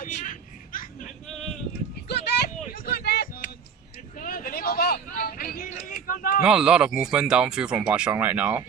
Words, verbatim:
Good, babe. You're good, babe. Not a lot of movement downfield from Hwa Chong right now.